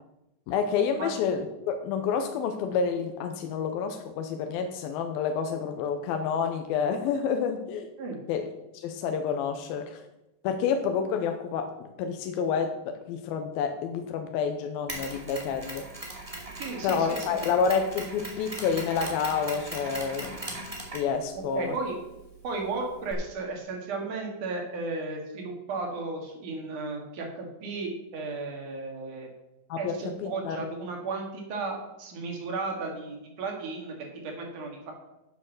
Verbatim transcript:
È che io Ma invece non conosco molto bene, l'I- anzi non lo conosco quasi per niente, se non le cose proprio canoniche mm, che è necessario conoscere. Perché io poi comunque mi occupo per il sito web di, fronte- di front page, non di back-end. sì, sì, Però, sì, sai, sì. lavoretti più piccoli me la cavo, cioè Ok, riesco. poi, poi WordPress essenzialmente è sviluppato su- in eh, P H P eh, Ma e si P H P appoggia ad è... una quantità smisurata di, di plugin che ti permettono di fare